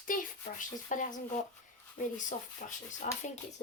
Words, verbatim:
stiff brushes, but it hasn't got really soft brushes. So I think it's